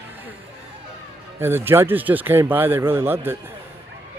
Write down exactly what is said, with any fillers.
And the judges just came by. They really loved it.